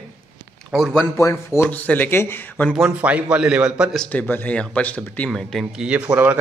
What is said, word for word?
और one point four से लेके वन पॉइंट फाइव वाले लेवल पर स्टेबल है, यहाँ पर स्टेबिलिटी मेंटेन की। ये फोर आवर का